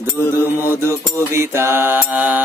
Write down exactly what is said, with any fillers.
দুরু মধু কবিতা।